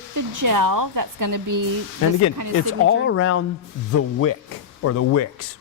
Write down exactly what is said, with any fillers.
The gel, that's going to be and again, kind of it's signature. all around the wick or the wicks.